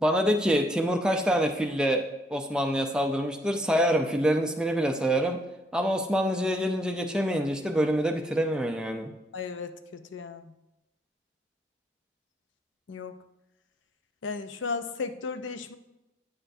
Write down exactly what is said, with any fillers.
Bana de ki Timur kaç tane fille Osmanlı'ya saldırmıştır? Sayarım. Fillerin ismini bile sayarım. Ama Osmanlıca'ya gelince geçemeyince işte bölümü de bitiremiyorsun yani. Ay evet, kötü ya. Yok. Yani şu an sektör değişimi